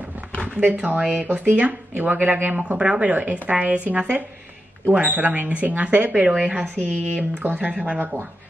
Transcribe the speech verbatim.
De esto es costilla, igual que la que hemos comprado, pero esta es sin hacer. Y bueno, esta también es sin hacer, pero es así con salsa barbacoa.